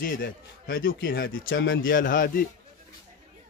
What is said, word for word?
زيدت هذه وكاين هذه الثمن ديال هذه